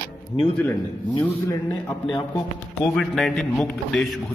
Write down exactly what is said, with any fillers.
New Zealand New Zealand ने अपने आप को कोविड नाइन्टीन मुक्त देश